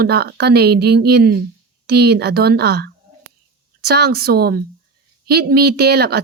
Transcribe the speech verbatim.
na ka nei ding in tin adon a chang som hit mi te lak